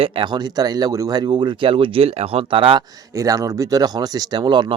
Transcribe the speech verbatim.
এখন সি তারা ইনলা ঘুরি হারিব বলে খেয়াল করছিল এখন তারা এই রানৰ ভিতরে কোনো সিস্টেম হল